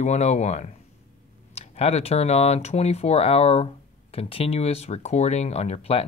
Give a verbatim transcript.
one oh one. How to turn on twenty-four hour continuous recording on your Platinum